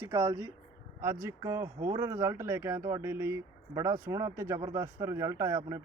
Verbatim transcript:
ਸਤਿ ਸ਼੍ਰੀ ਅਕਾਲ ਜੀ। ਅੱਜ ਇੱਕ ਹੋਰ ਰਿਜ਼ਲਟ ਲੈ ਕੇ ਆਏ ਤੁਹਾਡੇ ਲਈ। बड़ा सोहना ते जबरदस्त रिजल्ट आया अपने